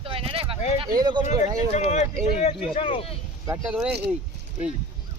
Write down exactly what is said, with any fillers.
এইরকম করে এই ব্যাটটা ধরে এই এই